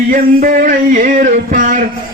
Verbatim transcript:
என்போனை ஏறுப்பார்